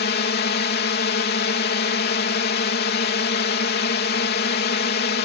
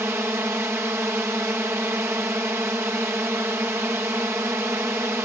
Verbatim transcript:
(no speech)